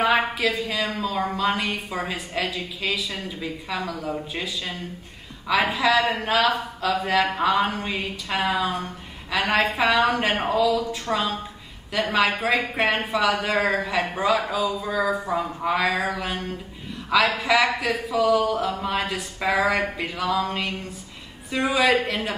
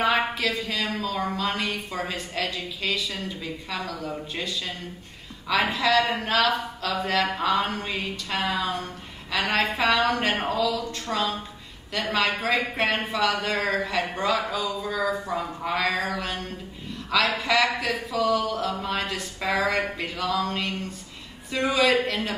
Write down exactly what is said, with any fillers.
not give him more money for his education to become a logician. I'd had enough of that ennui town, and I found an old trunk that my great-grandfather had brought over from Ireland. I packed it full of my disparate belongings, threw it in the